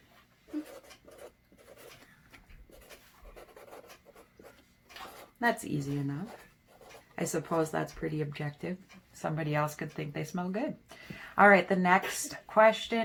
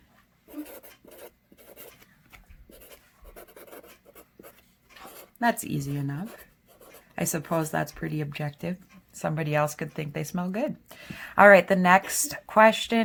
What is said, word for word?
That's easy enough. I suppose that's pretty objective. Somebody else could think they smell good. All right, the next question